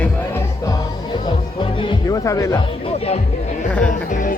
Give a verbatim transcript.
Di mo sabi lang.